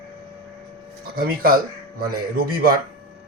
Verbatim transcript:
আগামীকাল মানে রবিবার